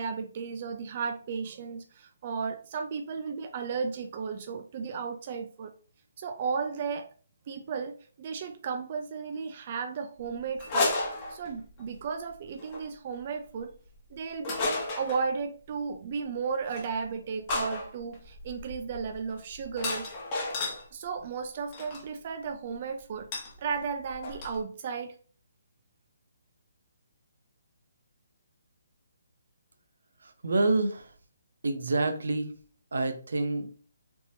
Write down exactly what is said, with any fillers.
diabetes or the heart patients, or some people will be allergic also to the outside food. So all the people, they should compulsorily have the homemade food. So because of eating this homemade food, they'll be avoided to be more uh, diabetic or to increase the level of sugar. So most of them prefer the homemade food rather than the outside. Well, exactly. I think